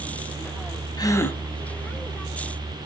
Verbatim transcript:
(no speech)